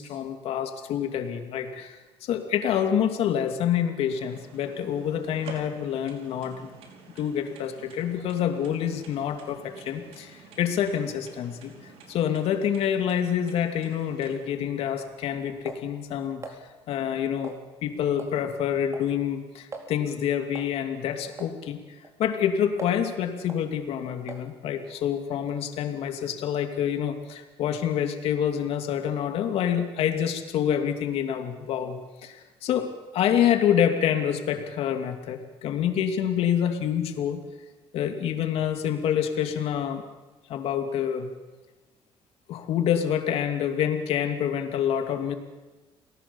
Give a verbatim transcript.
from past through it again, right? So it almost a lesson in patience, but over the time I have learned not to get frustrated because the goal is not perfection, it's a consistency. So another thing I realize is that you know delegating tasks can be taking some uh, you know people prefer doing things their way, and that's okay, but it requires flexibility from everyone, right? So from instant my sister like uh, you know washing vegetables in a certain order while I just throw everything in a bowl. So I had to adapt and respect her method. Communication plays a huge role. Uh, even a simple discussion uh, about uh, who does what and when can prevent a lot of